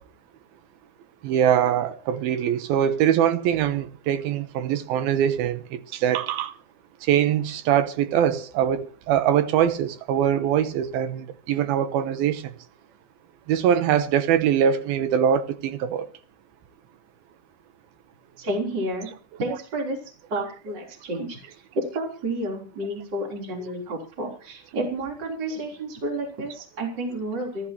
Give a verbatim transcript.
Yeah, completely. So if there is one thing I'm taking from this conversation, it's that change starts with us, our uh, our choices, our voices, and even our conversations. This one has definitely left me with a lot to think about. Same here. Thanks for this thoughtful exchange. It felt real, meaningful, and genuinely hopeful. If more conversations were like this, I think the world will